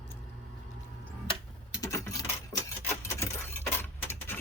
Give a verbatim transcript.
(no speech)